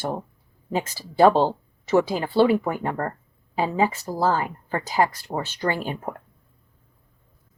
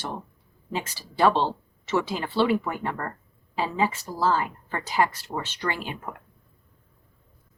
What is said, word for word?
So next double to obtain a floating point number, and next line for text or string input.